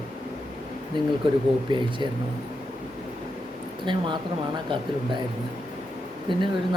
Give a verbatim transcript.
നിങ്ങൾക്കൊരു കോപ്പി അയച്ചു തരണമെന്ന്. അത്രയും മാത്രമാണ് ആ കത്തിലുണ്ടായിരുന്നത്. പിന്നെ ഒരു